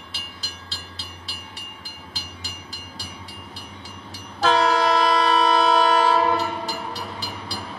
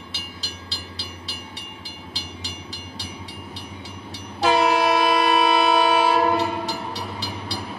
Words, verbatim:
(no speech)